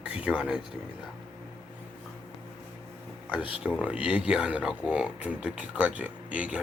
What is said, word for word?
귀중한 애들입니다. 아저씨도 오늘 얘기하느라고 좀 늦게까지 얘기할